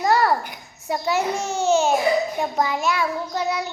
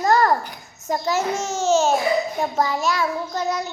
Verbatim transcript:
मग सकाळी मी त्या बाल्या आंघोळ करायला